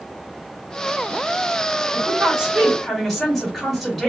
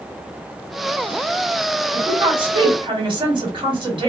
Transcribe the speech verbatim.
If we can't sleep, having a sense of constant danger